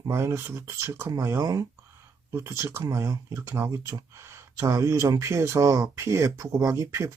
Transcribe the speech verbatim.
마이너스 루트 칠, 영, 루트 칠, 영 이렇게 나오겠죠. 자, 위우점 P에서 피에프 곱하기 피에프